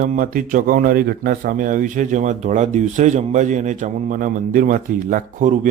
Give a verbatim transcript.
માંથી ચોંકાવનારી ઘટના સામે આવી છે, જેમાં ધોળા દિવસે જ અંબાજી અને ચામુંડમાના મંદિરમાંથી લાખો રૂપિયા